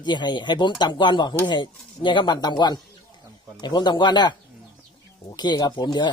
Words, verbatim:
ที่ให้ให้ผมต่ำก่อนบอกให้เนี่ยครับบันต่ำก่อนให้ผมต่ำก่อนได้โอเคครับผมเดี๋ยว